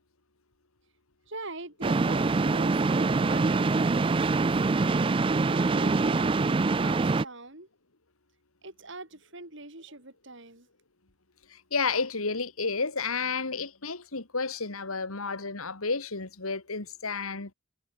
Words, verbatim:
Right, they always down. It's a different relationship with time. Yeah, it really is, and it makes me question our modern obsessions with instant